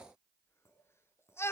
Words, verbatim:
(no speech)